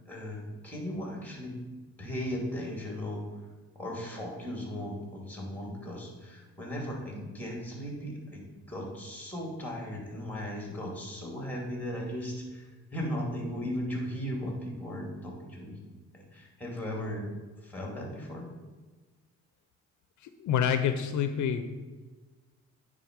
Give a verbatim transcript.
And can you actually pay attention or or focus on on someone? Because whenever I get sleepy, I got so tired and my eyes got so heavy that I just am not able even to hear what people are talking to me. Have you ever felt that before? When I get sleepy,